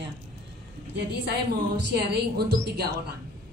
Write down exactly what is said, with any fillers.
Jadi saya mau sharing untuk tiga orang.